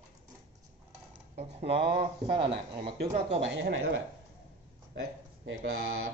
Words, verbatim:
nó khá là nặng. Mặt trước nó cơ bản như thế này các bạn. Đấy, thiệt là